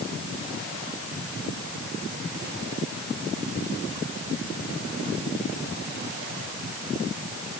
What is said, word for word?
(no speech)